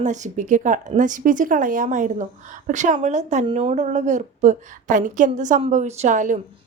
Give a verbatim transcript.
നശിപ്പിക്ക നശിപ്പിച്ച് കളയാമായിരുന്നു. പക്ഷെ അവൾ തന്നോടുള്ള വെറുപ്പ്, തനിക്കെന്ത് സംഭവിച്ചാലും